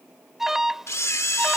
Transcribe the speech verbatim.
(no speech)